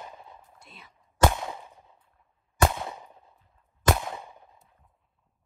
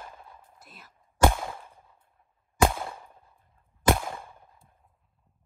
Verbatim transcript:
Damn.